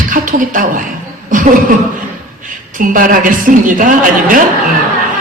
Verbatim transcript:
카톡이 따와요. 분발하겠습니다. 아니면 음.